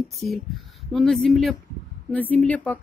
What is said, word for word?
Но на земле, на земле пока